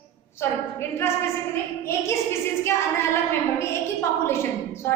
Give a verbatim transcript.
sorry intraspecific नहीं, एक ही species के अलग मेंबर के, एक ही पॉपुलेशन में, सॉरी